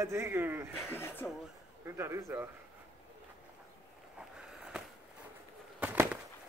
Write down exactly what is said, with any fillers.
这个走，跟打的时候。